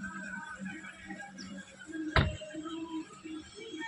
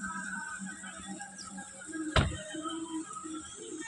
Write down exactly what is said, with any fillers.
(no speech)